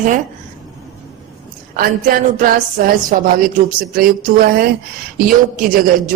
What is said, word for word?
है। अंत्यानुप्रास सहज स्वाभाविक रूप से प्रयुक्त हुआ है। योग की जगह